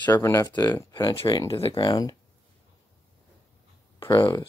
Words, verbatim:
Sharp enough to penetrate into the ground. Pros.